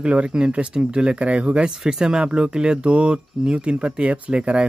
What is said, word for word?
Working interesting video लेकर आए हो गाइस। फिर से मैं आप लोगों के लिए दो न्यू तीन पत्ती ऐप्स लेकर आए